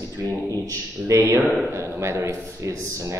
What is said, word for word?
between each layer, uh, no matter if it's an